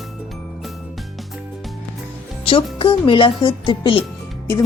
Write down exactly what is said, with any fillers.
சுக்கு மிளகு திப்பிலி